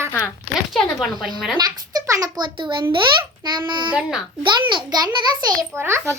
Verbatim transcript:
Next என்ன பண்ண போறீங்க மேடம்? நெக்ஸ்ட் பண்ண போறது வந்து நாம கன்னா கன்னு கன்னு தான் செய்ய போறோம்.